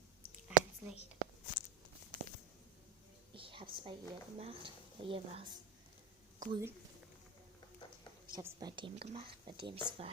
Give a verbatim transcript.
Eins nicht. Ich habe es bei ihr gemacht. Bei ihr war es grün. Ich habe es bei dem gemacht. Bei dem es war